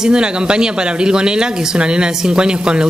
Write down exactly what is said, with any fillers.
Haciendo la campaña para Abril Gonela, que es una nena de cinco años con leucemia.